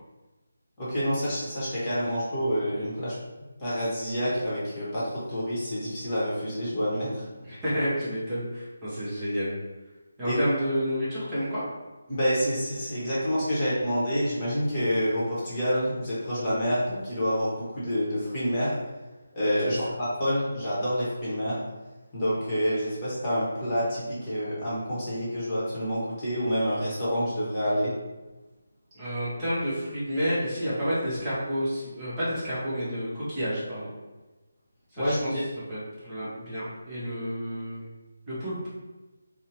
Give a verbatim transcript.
Ok, non, ça, je- ça, je serais carrément chaud. euh, Une plage paradisiaque avec euh, pas trop de touristes, c'est difficile à refuser, je dois admettre. Tu m'étonnes. Non, c'est génial. Et en termes Et de nourriture, t'aimes quoi? ben, c'est c'est- c'est exactement ce que j'allais te demander. J'imagine qu'au Portugal, vous êtes proche de la mer, donc il doit y avoir beaucoup de, de fruits de mer. Euh, j'en Yes. raffole, j'adore les fruits de mer. Donc, euh, je ne sais pas si tu as un plat typique euh, à me conseiller que je dois absolument goûter ou même un restaurant que je devrais aller. En termes de fruits de mer, ici, il y a pas mal d'escargots aussi. Euh, pas d'escargots, mais de coquillages, pardon. Ça, Ouais, je je pense, que connais. ça peut être pla- bien. Et le, le poulpe.